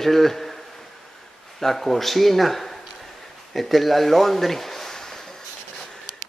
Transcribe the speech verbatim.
El, la cocina, esta es la laundry,